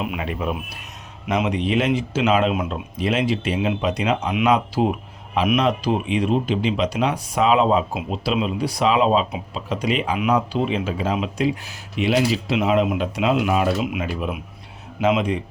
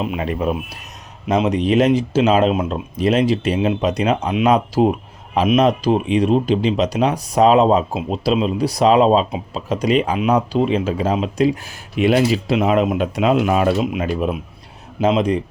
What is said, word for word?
நடைபெறும். நமது இளஞ்சிட்டு நாடக மன்றம், இளஞ்சிட்டு எங்கன்னு பார்த்தீங்கன்னா அண்ணாத்தூர். அண்ணாத்தூர் இது ரூட் எப்படின்னு பார்த்தீங்கன்னா சாலவாக்கம், உத்தரமிருந்து சாலவாக்கம் பக்கத்திலே அண்ணாத்தூர் என்ற கிராமத்தில் இளஞ்சிட்டு நாடக மன்றத்தினால் நாடகம் நடைபெறும். நமது